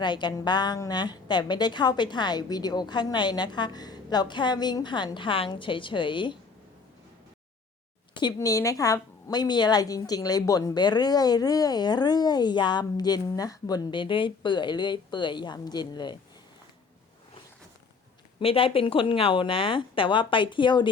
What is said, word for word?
อะไรกันบ้างนะแต่ไม่ได้เข้าไปถ่ายวิดีโอข้างในนะคะเราแค่วิ่งผ่านทางเฉยๆคลิปนี้นะคะไม่มีอะไรจริงๆเลยบ่นไปเรื่อยเรื่อยเรื่อยยามเย็นนะบ่นไปเรื่อยเปื่อยเรื่อยเปื่อยยามเย็นเลยไม่ได้เป็นคนเหงานะแต่ว่าไปเที่ยว